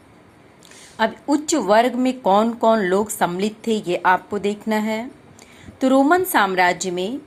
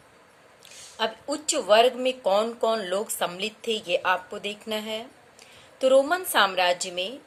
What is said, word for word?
अब उच्च वर्ग में कौन कौन लोग सम्मिलित थे ये आपको देखना है। तो रोमन साम्राज्य में